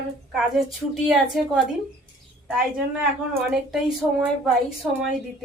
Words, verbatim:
কাজের ছুটি আছে কদিন, তাই জন্য এখন অনেকটাই সময় পাই সময় দিতে।